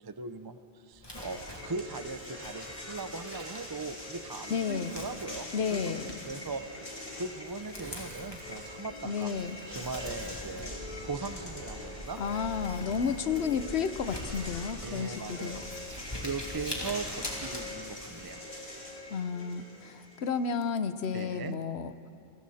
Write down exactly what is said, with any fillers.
되도록이면 어, 그 자리에서 그 자리에서 쓰려고 하려고 해도 그게 다 안 네. 되더라고요. 네. 그래서 그 부분에 대해서는 제가 참았다가 네. 주말에 이제 보상심이라고 했나? 아, 너무 충분히 풀릴 것 같은데요. 그런 네, 식으로. 그렇게 해서 버티고 있는 것 같네요. 아, 그러면 이제 네. 뭐